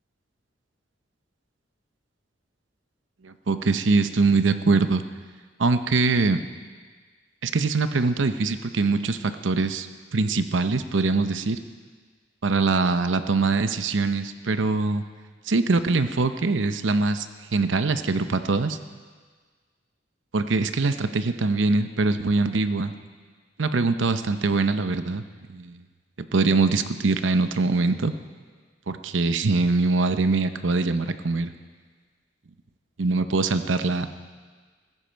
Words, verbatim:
Porque sí, estoy muy de acuerdo. Aunque es que sí es una pregunta difícil porque hay muchos factores principales, podríamos decir, para la, la toma de decisiones. Pero sí, creo que el enfoque es la más general, las que agrupa a todas. Porque es que la estrategia también, es- pero es muy ambigua. Una pregunta bastante buena, la verdad. Eh, que podríamos discutirla en otro momento. Porque eh, mi madre me acaba de llamar a comer y no me puedo saltar la,